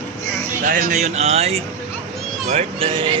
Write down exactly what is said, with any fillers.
Dahil ngayon ay birthday.